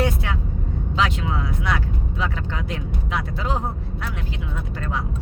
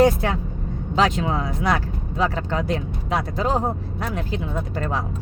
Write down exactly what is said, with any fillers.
Бачимо знак два крапка один дати дорогу, нам необхідно надати перевагу.